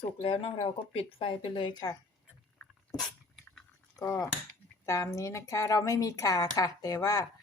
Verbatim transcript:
สุกแล้วเนาะเราก็ปิดไฟไปเลยค่ะก็ตามนี้นะคะเราไม่มีขาค่ะแต่ว่า